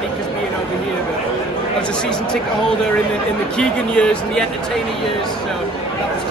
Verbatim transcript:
Just being over here, but I was a season ticket holder in the in the Keegan years and the Entertainer years, so that was